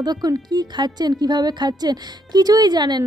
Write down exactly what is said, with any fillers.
কতক্ষণ কী খাচ্ছেন, কিভাবে খাচ্ছেন কিছুই জানেন